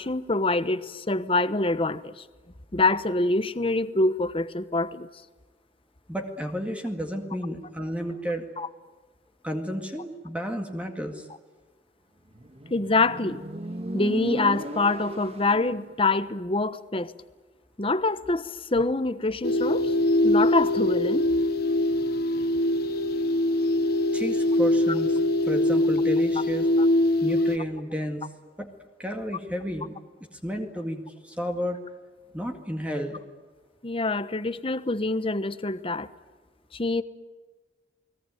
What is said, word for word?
provided survival advantage. That's evolutionary proof of its importance. But evolution doesn't mean unlimited consumption. Balance matters. Exactly. Dairy as part of a varied diet works best. Not as the sole nutrition source, not as the villain. Cheese portions, for example, delicious, nutrient dense, but calorie heavy. It's meant to be savored, not inhaled. Yeah, traditional cuisines understood that. Cheese